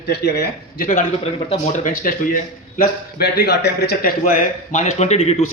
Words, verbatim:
Test किया गया है जिस पे गाड़ी को फर्क नहीं पड़ता। मोटर बेंच टेस्ट हुई है, प्लस बैटरी का टेम्परेचर टेस्ट हुआ है माइनस ट्वेंटी डिग्री टू